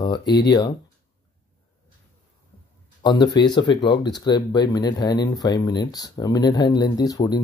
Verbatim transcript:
uh, area on the face of a clock described by minute hand in five minutes. A minute hand length is fourteen